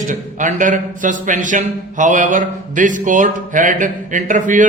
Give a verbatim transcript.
under suspension. However, this court had interfered